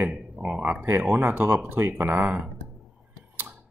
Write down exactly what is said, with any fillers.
어, 앞에 어나 더가 붙어 있거나